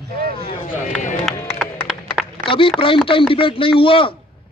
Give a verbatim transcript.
कभी prime time debate नहीं हुआ।